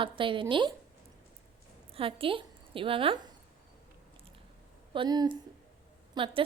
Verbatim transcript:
ಹಾಕ್ತಾಯಿದ್ದೀನಿ. ಹಾಕಿ ಇವಾಗ ಒಂದು ಮತ್ತು